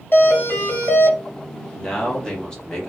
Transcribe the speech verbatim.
Now they must make